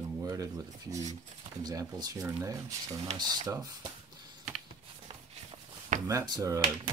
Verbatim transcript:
and worded with a few examples here and there, so nice stuff. The maps are a